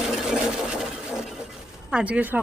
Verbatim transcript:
আজকে